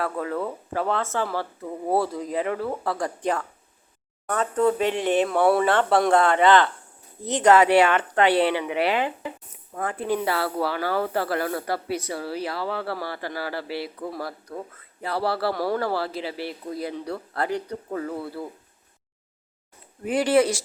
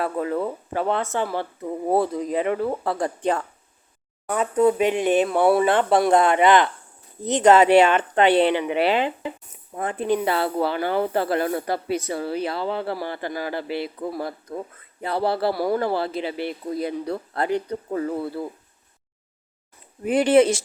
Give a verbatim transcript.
ಆಗಲು ಪ್ರವಾಸ ಮತ್ತು ಓದು ಎರಡೂ ಅಗತ್ಯ. ಮಾತು ಬೆಳ್ಳಿ, ಮೌನ ಬಂಗಾರ. ಈ ಗಾದೆಯ ಅರ್ಥ ಏನೆಂದರೆ, ಮಾತಿನಿಂದ ಆಗುವ ಅನಾಹುತಗಳನ್ನು ತಪ್ಪಿಸಲು ಯಾವಾಗ ಮಾತನಾಡಬೇಕು ಮತ್ತು ಯಾವಾಗ ಮೌನವಾಗಿರಬೇಕು ಎಂದು ಅರಿತುಕೊಳ್ಳುವುದು. ವಿಡಿಯೋ ಇಷ್ಟ